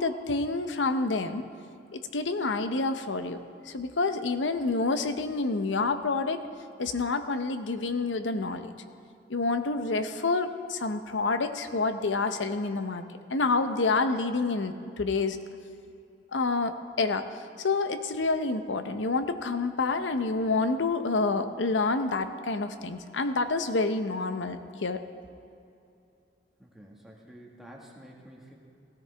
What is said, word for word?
the thing from them, it's getting idea for you. So because even you're sitting in your product is not only giving you the knowledge, you want to refer some products what they are selling in the market and how they are leading in today's uh, era. So it's really important. You want to compare and you want to uh, learn that kind of things, and that is very normal here. Okay, so actually that's make me feel